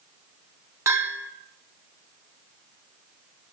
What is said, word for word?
(no speech)